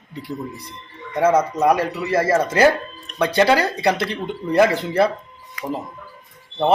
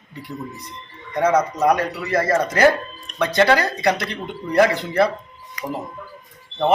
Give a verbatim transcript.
বিক্রি করে দিছে এরা রাত লাল এলটো লইয়া আইয়া রাত্রে বাচ্চাটারে এখান থেকে লইয়া গেছুন গিয়া কোনো